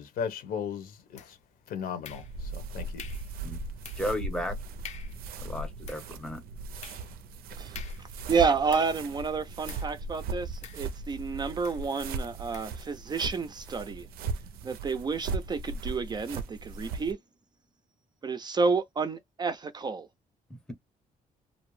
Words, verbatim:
vegetables. It's phenomenal. So thank you. Joe, you back? I lost you there for a minute. Yeah, I'll add in one other fun fact about this. It's the number one uh, physician study that they wish that they could do again, that they could repeat, but it's so unethical